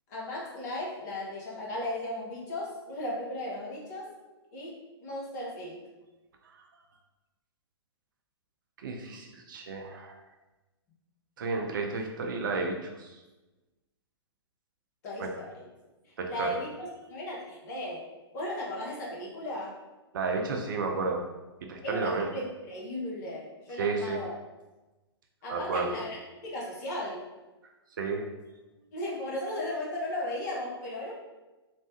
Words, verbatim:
A Max Life, la de, acá le decíamos bichos, la primera de los bichos, y Monsters incorporated. Qué difícil, che. Estoy entre Toy Story y la de bichos. Toy bueno, Story. Toy la Story. de bichos no era tres D. ¿Vos no te acordás de esa película? La de bichos sí, me acuerdo. Y Toy Story es también. Es increíble. Yo sí, sí. Aparte es una gran crítica social. Sí. Por nosotros en ese momento no lo veíamos, pero